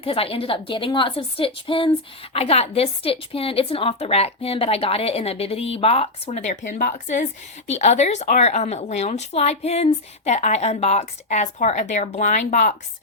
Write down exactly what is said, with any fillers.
because I ended up getting lots of Stitch pens. I got this Stitch pen. It's an off-the-rack pen, but I got it in a Vivity box, one of their pen boxes. The others are um, Loungefly pens that I unboxed as part of their blind box